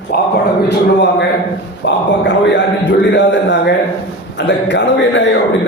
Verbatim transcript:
பாப்பாட போய் சொல்லுவாங்க, பாப்பா கனவு யாருன்னு சொல்லிடாதன்னாங்க. அந்த கனவு என்ன அப்படின்னா